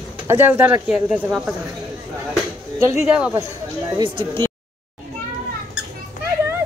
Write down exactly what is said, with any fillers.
अजय उधर रखिए, उधर से वापस आ, जल्दी जाओ वापस।